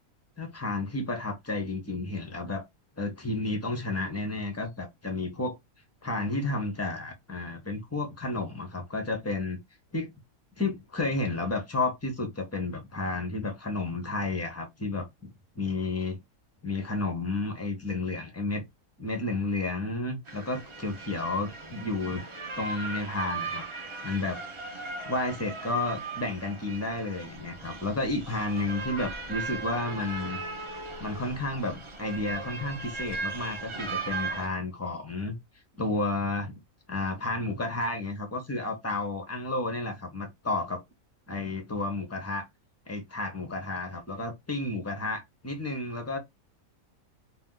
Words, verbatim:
ถ้าผ่านที่ประทับใจจริงๆเห็นแล้วแบบเออทีมนี้ต้องชนะแน่ๆก็แบบจะมีพวกพานที่ทำจากอ่าเป็นพวกขนมอะครับก็จะเป็นที่ที่เคยเห็นแล้วแบบชอบที่สุดจะเป็นแบบพานที่แบบขนมไทยอะครับที่แบบมีมีขนมไอ้เหลืองๆไอ้เม็ดเม็ดเหลืองๆแล้วก็เขียวๆอยู่ตรงในพานนะครับมันแบบไหว้เสร็จก็แบ่งกันกินได้เลยอย่างเงี้ยครับแล้วก็อีกพานหนึ่งที่แบบรู้สึกว่ามัน มันค่อนข้างแบบไอเดียค่อนข้างพิเศษมากๆก็คือจะเป็นพานของตัวอ่าพานหมูกระทะอย่างเงี้ยครับก็คือเอาเตาอั้งโล่นี่แหละครับมาต่อกับไอตัวหมูกระทะไอถาดหมูกระทะครับแล้วก็ปิ้งหมูกระทะนิดนึงแล้วก็